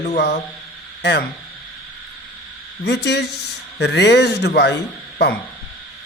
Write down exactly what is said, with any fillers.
value of m which is raised by pump.